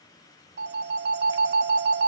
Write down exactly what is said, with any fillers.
(no speech)